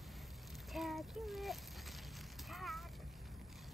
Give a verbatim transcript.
Tag it.